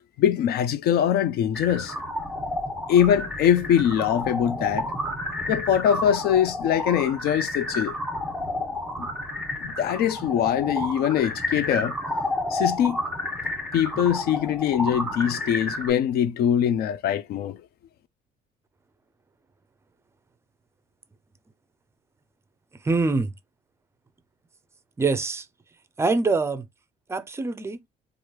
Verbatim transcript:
Bit magical or a dangerous. Even if we laugh about that, a part of us is like an enjoys the chill. That is why the even the educator, sixty people secretly enjoy these tales when they told in the right mood. Hmm. Yes. And um absolutely.